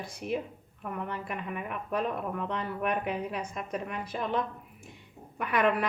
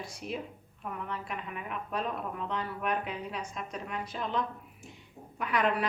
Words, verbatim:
arsiyo Ramadan kan hanaga aqbalo Ramadan mubaarak idin asxaabta dhamaan insha Allah waxaan rabnaa